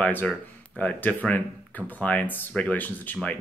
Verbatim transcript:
uh, different compliance regulations that you might